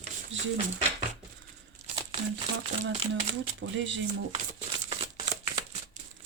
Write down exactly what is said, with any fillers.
Gémeaux. vingt-trois au vingt-neuf août pour les Gémeaux.